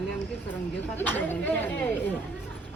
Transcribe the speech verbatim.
Yang kita orang dia satu Indonesia.